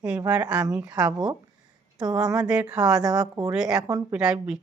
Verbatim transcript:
এবার আমি খাবো। তো আমাদের খাওয়া দাওয়া করে এখন প্রায়